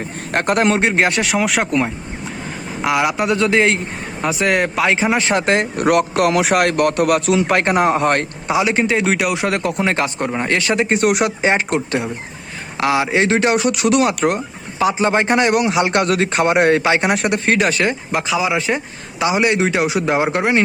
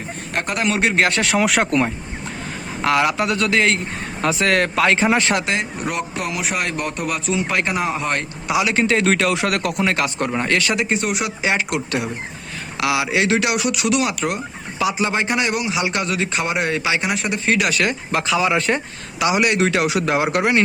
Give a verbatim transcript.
এক কথায় মুরগির গ্যাসের সমস্যা কমায়। আর আপনাদের যদি এই আছে পায়খানার সাথে রক্ত আমশায় অথবা চুন পায়খানা হয় তাহলে কিন্তু এই দুইটা ঔষধে কখনোই কাজ করবে না, এর সাথে কিছু ঔষধ অ্যাড করতে হবে। আর এই দুইটা ওষুধ শুধুমাত্র পাতলা পায়খানা এবং হালকা যদি খাবার পায়খানার সাথে ফিড আসে বা খাবার আসে তাহলে এই দুইটা ওষুধ ব্যবহার করবেন।